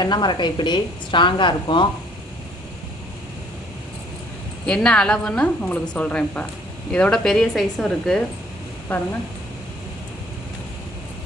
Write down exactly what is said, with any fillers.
எண்ணெய் மர கைப்பிடி ஸ்ட்ராங்காக இருக்கும். என்ன அளவுன்னு உங்களுக்கு சொல்கிறேன். இப்போ இதோட பெரிய சைஸும் இருக்குது பாருங்கள்.